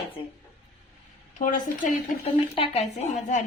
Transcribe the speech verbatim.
थोडंसं चवीपुरतं मीठ टाकायचंय. मग झाली